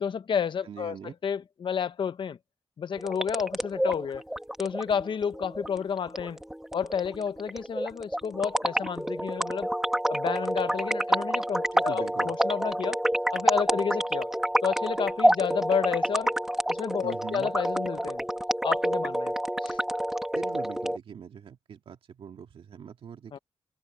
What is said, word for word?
तो सब क्या है सब हाँ जी, अ, हाँ जी। सट्टे वाले ऐप तो होते हैं। बस एक हो गया ऑफ़िशियल सट्टा हो गया। तो उसमें काफ़ी लोग काफ़ी प्रॉफ़िट कमाते हैं और पहले क्या होता था कि इसे मतलब इसको बहुत ऐसा मानते थे कि मतलब बैन वैन कर थे लेकिन इन्होंने जो प्रम बिल्कुल, अ, बिल्कुल। प्रमोशन अपना किया, काफ़ी अलग तरीके से किया। तो आज के लिए काफ़ी ज़्यादा बढ़ रहा है इसे और इसमें हुँ, बहुत ही ज़्यादा हुँ। प्राइज़ेज़ मिलते हैं। आपका क्या मानना है? बिल्कुल, बिल्कुल। देखिए, मैं जो है आपकी इस बात से पूर्ण रूप से सहमत हूँ और देखिए हाँ।